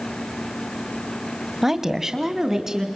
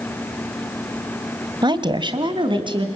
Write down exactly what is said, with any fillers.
My dear, shall I relate to you